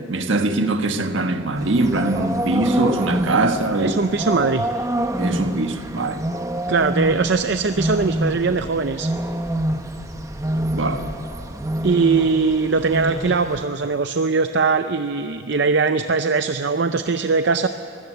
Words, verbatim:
Me estás diciendo que es en plan en Madrid, en plan en un piso, es una casa. Es un piso en Madrid. Es un piso, vale. Claro, que, o sea, es, es el piso donde mis padres vivían de jóvenes. Vale. Y lo tenían alquilado pues a unos amigos suyos, tal, y, y la idea de mis padres era eso, si en algún momento os queréis ir de casa,